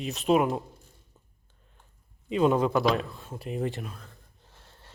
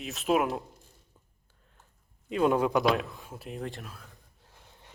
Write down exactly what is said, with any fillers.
її в сторону і вона випадає. От я її витягнув.